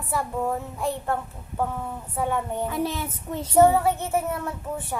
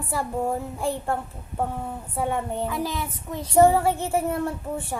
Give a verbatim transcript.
sabon, ay pang, pang salamin. Ano yan, squishy. So, nakikita niyo naman po siya.